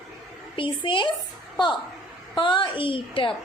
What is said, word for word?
pieces, p, p eat,